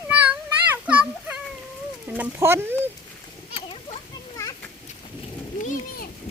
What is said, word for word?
น้องน้ำคงน้ำพ้น